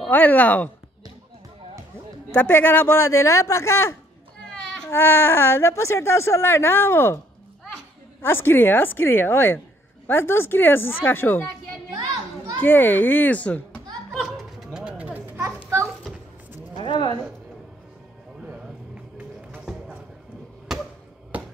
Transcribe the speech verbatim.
Olha lá, ó. Tá pegando a bola dele, olha pra cá. Ah, não dá pra acertar o celular não, amor. As crias, as crias, olha. Quase duas crianças, esse cachorro. Que isso? Raspão. Tá gravando.